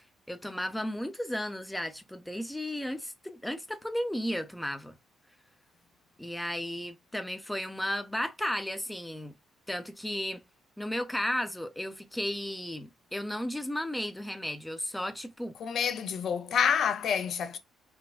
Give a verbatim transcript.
Eu tomava há muitos anos já, tipo, desde antes, antes da pandemia eu tomava. E aí também foi uma batalha, assim. Tanto que, no meu caso, eu fiquei. Eu não desmamei do remédio, eu só, tipo. Com medo de voltar até a enxaqueca?